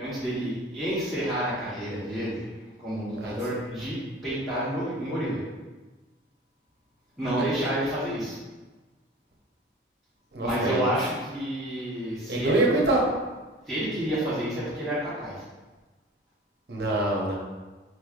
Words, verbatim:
antes dele encerrar a carreira dele como lutador, de peitar um gorila. Não deixar ele fazer isso. Mas eu acho que se ele, ele, se ele queria fazer isso é porque ele era capaz. Não, não.